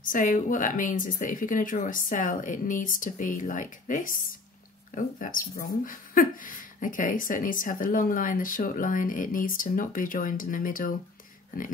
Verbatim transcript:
So what that means is that if you're going to draw a cell, it needs to be like this. Oh, that's wrong. Okay, so it needs to have the long line, the short line, it needs to not be joined in the middle,